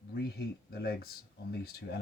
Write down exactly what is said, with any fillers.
reheat the legs on these two elements.